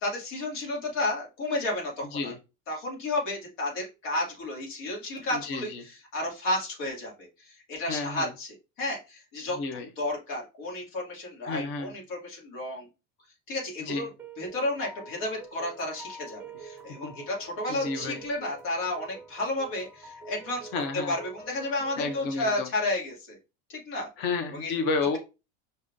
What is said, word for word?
তাদের সৃজনশীলতাটা কমে যাবে না তখন জি। আর। তখন কি হবে যে তাদের কাজগুলো এই সৃজনশীল জি, কাজগুলোই জি। আরো ফাস্ট হয়ে যাবে এটার হ্যাঁ, হ্যাঁ। সাহায্যে। হ্যাঁ? যে জি যতটুক ভাই। দরকার কোন ইনফরমেশন হ্যাঁ, রাইট, হ্যাঁ। কোন ইনফরমেশন রং। ঠিক আছে? জি। এগুলোর ভেতরেও না একটা ভেদাভেদ করা তারা শিখে যাবে। এবং এটা ছোটবেলায় জি ভাই। শিখলে না তারা অনেক ভালোভাবে অ্যাডভান্স হ্যাঁ, করতে হ্যাঁ। পারবে এবং দেখা যাবে আমাদেরকেও একদম, ছা একদম। ছাড়াই গেছে। ঠিক না? হ্যাঁ, হ্যাঁ। এবং জি ভাই, এগুলো অব